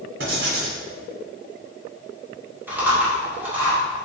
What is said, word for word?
(no speech)